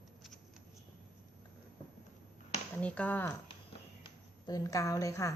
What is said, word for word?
อันนี้ก็ปืนกาวเลยค่ะ